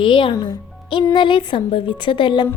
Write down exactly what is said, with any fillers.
ആണ്. ഇന്നലെ സംഭവിച്ചതെല്ലാം